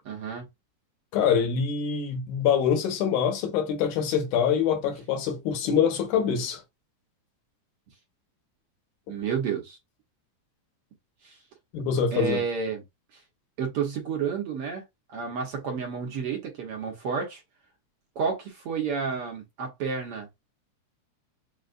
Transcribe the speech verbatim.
Uhum. Cara, ele balança essa massa para tentar te acertar e o ataque passa por cima da sua cabeça. Meu Deus. O que você vai fazer? É, eu tô segurando, né, a massa com a minha mão direita, que é a minha mão forte. Qual que foi a, a perna